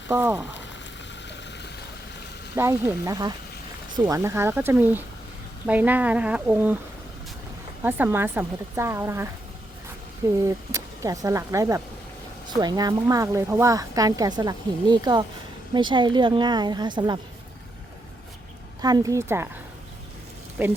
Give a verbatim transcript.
ก็ได้เห็นนะคะสวนนะคะแล้วก็จะมีใบหน้านะคะองค์พระสัมมาสัมพุทธเจ้านะคะคือแกะสลักได้แบบสวยงามมากๆเลยเพราะว่าการแกะสลักหินนี่ก็ไม่ใช่เรื่องง่ายนะคะสำหรับท่านที่จะเป็น